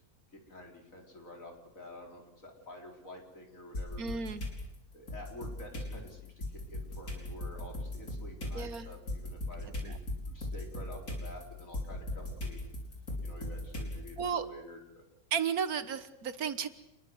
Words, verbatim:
get kind of defensive right off the bat. I don't know if it's that fight or flight thing or whatever, but Mm. at work that just kind of seems to kick in for me where I'll just instantly tighten Yeah. up even if I make a mistake right off the bat, but then I'll kind of come clean, you know, eventually, maybe a little Well, later. But and you know the the the thing too